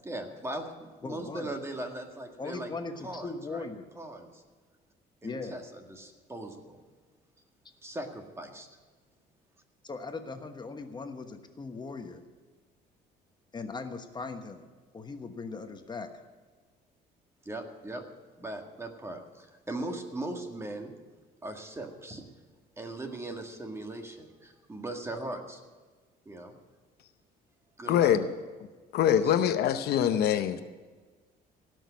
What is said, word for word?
Yeah, well, most of them, they like, that's like, they're like pawns, right? Pawns in yeah. chess are disposable, sacrificed. So out of the hundred, only one was a true warrior. And I must find him, or he will bring the others back. Yep, yep, that, that part. And most, most men are simps and living in a simulation. Bless their hearts, you know. Good Greg, Greg, let me ask you a name.